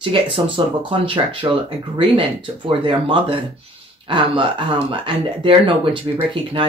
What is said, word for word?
to get some sort of a contractual agreement for their mother. Um, um, and they're now going to be recognized